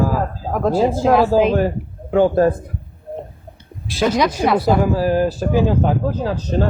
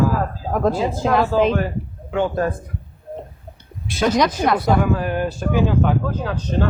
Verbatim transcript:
O godzinie trzynastej. Protest przed przymusowym szczepieniem, tak, godzina trzynasta.